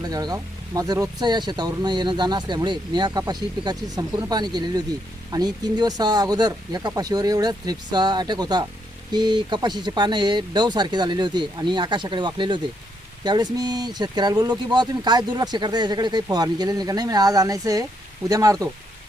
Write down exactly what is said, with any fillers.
जळगाव. माझं रोजचं या शेतावरून येणं जाणं असल्यामुळे मी या कपाशी पिकाची संपूर्ण पाहणी केलेली होती आणि तीन दिवस अगोदर या कपाशीवर एवढ्या थ्रिप्सचा अटॅक होता की कपाशीचे पानं हे डवसारखे झालेले होते आणि आकाशाकडे वाकलेले होते. त्यावेळेस मी शेतकऱ्याला बोललो की बाबा तुम्ही काय दुर्लक्ष करता, याच्याकडे काही फवारणी केलेली नाही का? नाही, मी आज आणायचं आहे, उद्या मारतो.